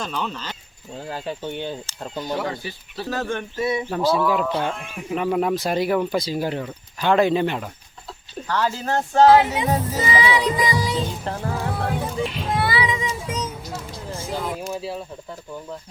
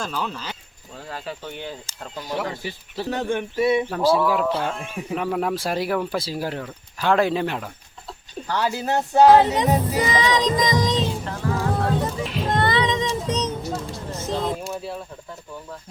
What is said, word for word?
ನಾವು ನಮ್ಮ ಸಿಂಗಾರಪ್ಪ ನಮ್ಮ ನಮ್ಮ ಸರಿಗಮಪ ಸಿಂಗಾರಿ ಅವರು ಹಾಡು ಇನ್ನೊಮ್ಮೆ ಹಾಡು ಹಾಡಿನ ಸಾಲಿನಲ್ಲಿ ನೀವು ಅದೇ ಹಾಡ್ತಾರ ತಗೊಂಬ